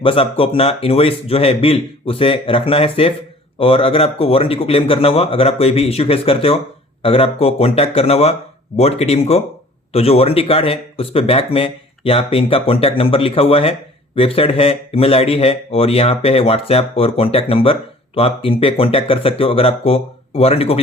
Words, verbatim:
बस आपको अपना इनवॉइस जो है बिल उसे रखना है सेफ। और अगर आपको वारंटी को क्लेम करना हुआ, अगर आप कोई भी इश्यू फेस करते हो, अगर आपको कॉन्टैक्ट करना हुआ बोट की टीम को, तो जो वारंटी कार्ड है उस पर बैक में यहाँ पे इनका कॉन्टैक्ट नंबर लिखा हुआ है, वेबसाइट है, ईमेल आईडी है और यहाँ पे है व्हाट्सएप और कॉन्टैक्ट नंबर। तो आप इन पे कॉन्टैक्ट कर सकते हो अगर आपको वारंटी को